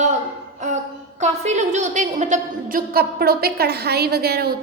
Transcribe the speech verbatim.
काफ़ी लोग जो होते हैं मतलब जो कपड़ों पे कढ़ाई वगैरह होती